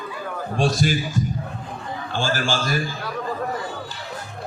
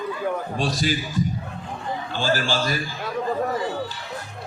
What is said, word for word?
উপস্থিত আমাদের মাঝে